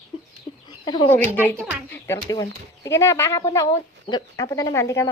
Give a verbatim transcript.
Anong read grade? thirty-one. Sige na, hapon na. Oh. Hapon na naman, di ka